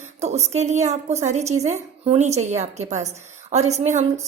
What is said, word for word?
तो उसके लिए आपको सारी चीज़ें होनी चाहिए आपके पास। और इसमें हम